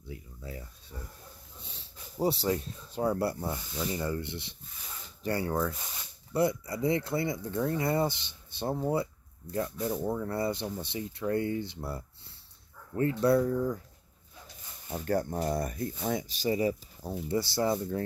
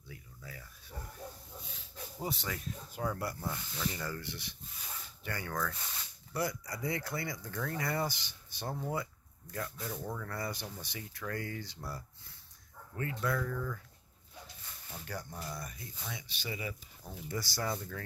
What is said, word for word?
was eating them now. So we'll see. Sorry about my runny noses. January. But I did clean up the greenhouse somewhat. Got better organized on my seed trays, my weed barrier. I've got my heat lamp set up on this side of the greenhouse.